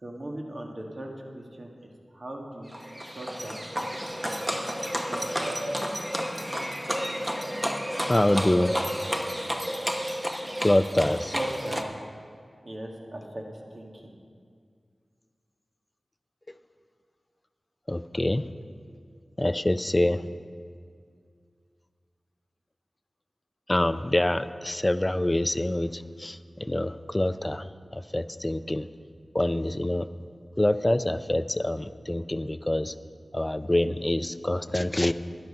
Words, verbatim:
So moving on, the third question is how do you shut down How do how do plotters shut down yes affect thinking? okay I should say um there are several ways in which you know clutter affects thinking. One is you know clutters affect um thinking because our brain is constantly